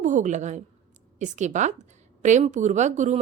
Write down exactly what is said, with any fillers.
भोग लगाएं। इसके बाद प्रेम पूर्वक गुरु